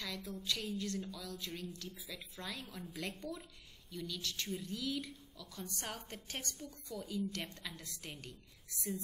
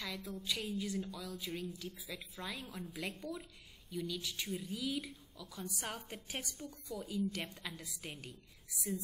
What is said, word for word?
titled Changes in Oil During Deep Fat Frying on Blackboard, you need to read or consult the textbook for in-depth understanding. Since